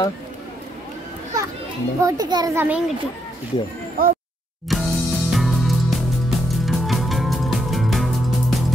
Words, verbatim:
Boat കയറാൻ സമയം കിട്ടി. കിട്ടിയോ?